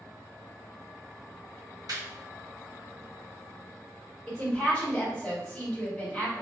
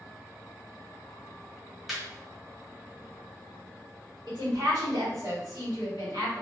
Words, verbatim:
Its impassioned episodes seem to have been apropos